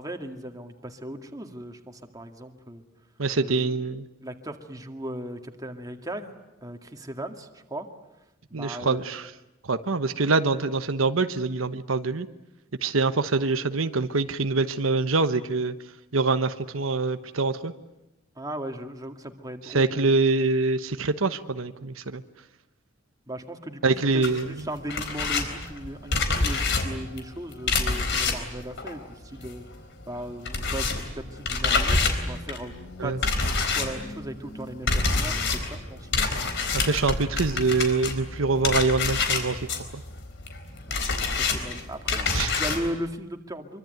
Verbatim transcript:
et ils avaient envie de passer à autre chose. Je pense à par exemple ouais, c'était une... l'acteur qui joue euh, Captain America, euh, Chris Evans, je crois. Bah, je crois, euh... je crois pas, parce que là dans, dans Thunderbolt, ils, ils, ils parlent de lui. Et puis c'est un foreshadowing comme quoi il crée une nouvelle team Avengers et qu'il y aura un affrontement euh, plus tard entre eux. Ah ouais, j'avoue que ça pourrait être... C'est avec le Secret Wars, je crois, dans les comics, ça va. Bah je pense que du coup, avec les... c'est juste un dénouement logique des choses que Marvel a fait, du style, bah, on va petit à petit d'une année, on va faire pas ouais. Voilà, la même chose avec tout le temps les mêmes personnages, c'est ça, je pense. Après, je suis un peu triste de ne plus revoir Iron Man sur le grand écran. Après, il y a le, le film Doctor Doom